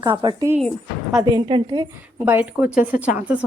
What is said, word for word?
కాబట్టి అదేంటంటే బయటకు వచ్చేసే ఛాన్సెస్